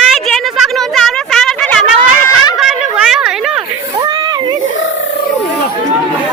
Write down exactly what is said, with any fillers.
जेर्नु सक्नुहुन्छ हाम्रो सागर साथी हामीलाई वेलकम गर्नुभयो हैन